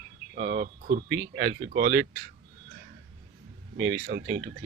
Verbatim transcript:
uh, khurpi as we call it, maybe something to clean.